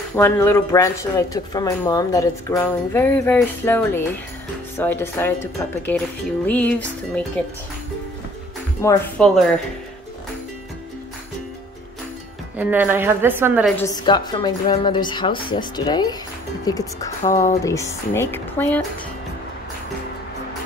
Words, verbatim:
one little branch that I took from my mom that it's growing very, very slowly. So I decided to propagate a few leaves to make it more fuller. And then I have this one that I just got from my grandmother's house yesterday. I think it's called a snake plant.